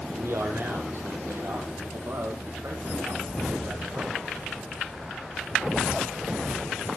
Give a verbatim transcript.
We are now above the